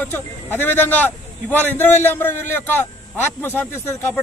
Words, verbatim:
అదేవిధంగా ఇవాళ ఇంద్రవెల్లి అమరవీరుల యొక్క ఆత్మ శాంతిస్తుంది కాబట్టి